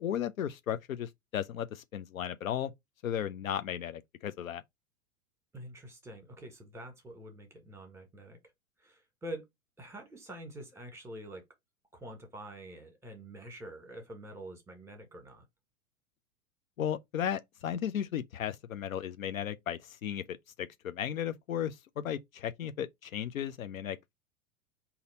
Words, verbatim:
or that their structure just doesn't let the spins line up at all, so they're not magnetic because of that. Interesting. Okay, so that's what would make it non-magnetic. But how do scientists actually like quantify and and measure if a metal is magnetic or not? Well, for that, scientists usually test if a metal is magnetic by seeing if it sticks to a magnet, of course, or by checking if it changes a magnetic